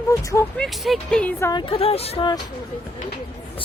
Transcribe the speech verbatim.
Bu çok yüksekteyiz arkadaşlar.